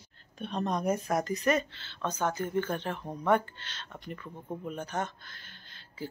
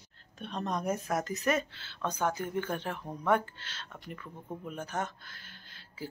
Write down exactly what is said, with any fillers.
तो हम आ गए साथी से और साथी भी कर रहा है होमवर्क। अपनी फूफू को बोला था कि